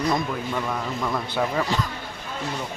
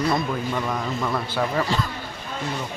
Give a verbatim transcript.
Nó bị mà là mà là sao phép